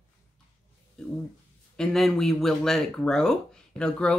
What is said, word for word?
and then we will let it grow. It'll grow